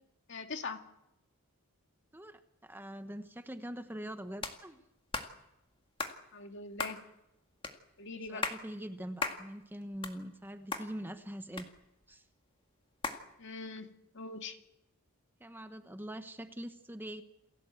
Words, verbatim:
آه، تسعة. دورة. آه، ده انت شكلك جامدة في الرياضة بجد. الحمد لله. قوليلي سؤال بقى. تافه جدا بقى، يمكن ساعات بتيجي من أتفه أسئلة. امم قولي. كم عدد أضلاع الشكل السداسي؟